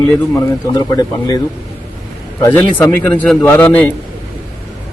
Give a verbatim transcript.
లేదు, మనమే తొందరపడే పని లేదు. ప్రజల్ని సమీకరించడం ద్వారానే